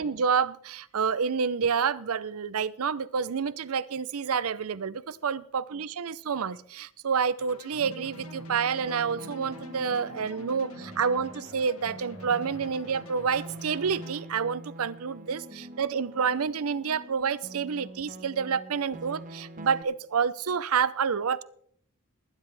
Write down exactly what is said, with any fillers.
job uh, in India but right now because limited vacancies are available because pol- population is so much. So I totally agree with you, Payal, and I also want to the and know I want to say that employment in India provides stability. I want to conclude this that employment in India provides stability, skill development, and growth, but it's also have a lot